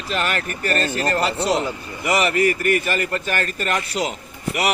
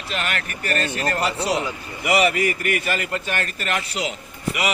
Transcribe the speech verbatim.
આઠ ઇત્તેર એસી ને સાતસો દસ વીસ ત્રીસ ચાલીસ પચાસ ઇત્તેર આઠસો દસ